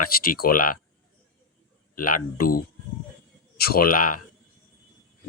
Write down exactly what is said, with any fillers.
পাঁচটি কলা, লাড্ডু, ছোলা,